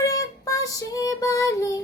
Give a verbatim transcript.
পাশে বালি